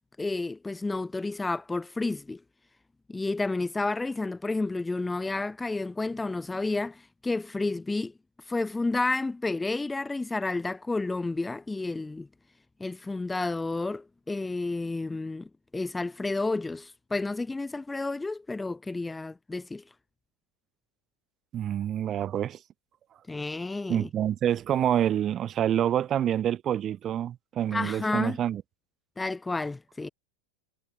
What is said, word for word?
eh, pues no autorizada por Frisbee. Y también estaba revisando, por ejemplo, yo no había caído en cuenta o no sabía que Frisbee fue fundada en Pereira, Risaralda, Colombia, y el, el fundador em, es Alfredo Hoyos. Pues no sé quién es Alfredo Hoyos, pero quería decirlo. Mm, vea pues. Sí. Entonces, como el, o sea, el logo también del pollito también lo están Ajá, usando. tal cual, sí.